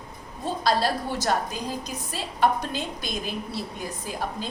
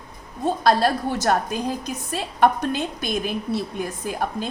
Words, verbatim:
वो अलग हो जाते हैं किससे, अपने पेरेंट न्यूक्लियस से, अपने